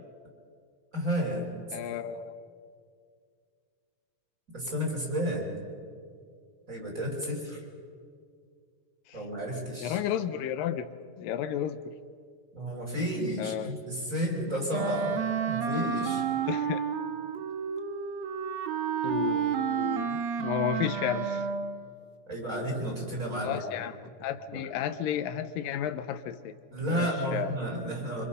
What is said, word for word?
هاي آه بس انا كسبان، هيبقى ثلاثة صفر لو ما يا عرفتش. راجل اصبر يا راجل، يا راجل اصبر. ما فيش، آه السيف ده صعب، ما فيش. ال- هو مفيش فعلا. هيبقى عليك نقطتين يا خلاص يا معلم. عم، هات لي هات لي هات لي جماد بحرف الثاء. لا، بلاش. ما احنا احنا